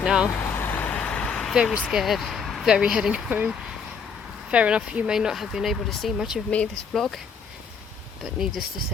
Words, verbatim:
now. Very scared, very heading home. Fair enough, you may not have been able to see much of me this vlog, but needless to say,